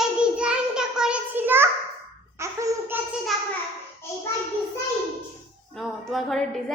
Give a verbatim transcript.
এই ডিজাইনটা করেছিল এখন উঠেছে দেখো এইবার ডিজাইন ও তোমার ঘরের ডিজাইন